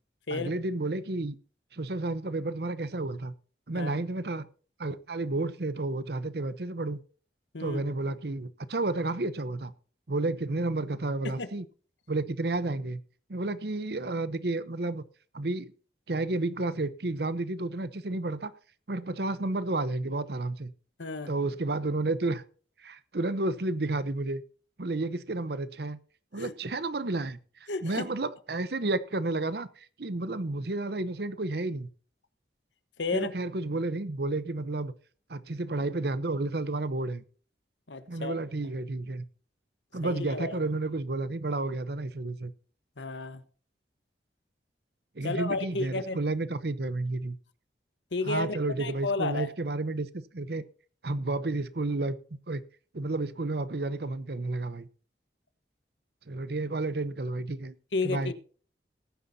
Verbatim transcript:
फिर? अगले दिन बोले कि सोशल साइंस का पेपर तुम्हारा कैसा हुआ था. मैं हाँ। नाइन्थ में था. अगले वाले बोर्ड थे तो वो चाहते थे बच्चे से पढ़ूं. तो हम्म। मैंने बोला कि अच्छा हुआ था, काफी अच्छा हुआ था. बोले कितने नंबर का था. मैं बोला अस्सी. बोले कितने आ जाएंगे. मैं बोला कि अ, देखिए मतलब अभी क्या है कि अभी क्लास एट की एग्जाम दी थी तो उतने अच्छे से नहीं पढ़ा था. बट पचास नंबर तो आ जाएंगे बहुत आराम से. हाँ। तो उसके बाद उन्होंने तुरंत तुरंत वो स्लिप दिखा दी मुझे. बोले ये किसके नंबर है. छह. मतलब छह नंबर मिला है. मैं मतलब ऐसे रिएक्ट करने लगा ना कि मतलब मुझे ज्यादा इनोसेंट कोई है ही नहीं. फिर वो फिर? खैर कुछ बोले नहीं. बोले कि मतलब अच्छे से पढ़ाई पे ध्यान दो, अगले साल तुम्हारा बोर्ड है. मैंने अच्छा। बोला ठीक है ठीक है. तो बच सही गया था, है। पर उन्होंने कुछ बोला नहीं, बड़ा हो गया था ना इस वजह से. हाँ। लेकिन चलो फिर भी भाई ठीक ठीक है है स्कूल फिर। लाइफ में काफी इंजॉयमेंट की थी. ठीक है हाँ यार, मेरे चलो को ना ठीक है एक भाई. कॉल आ स्कूल रहा लाइफ है। के बारे में डिस्कस करके अब वापस स्कूल लाइफ मतलब स्कूल में वापस जाने का मन करने लगा भाई. चलो ठीक है, कॉल अटेंड कर लो भाई. ठीक है. ठीक है बाय. ठीक।